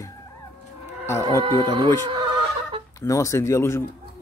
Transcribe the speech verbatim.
a, ontem e outra noite, não acendi a luz do,